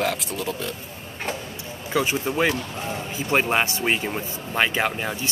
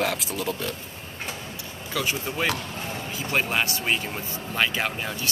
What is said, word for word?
lapsed a little bit. Coach, with the way uh, he played last week and with Mike out now, do you